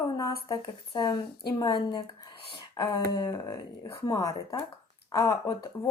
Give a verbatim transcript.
у нас, так як це іменник, хмари, так? А от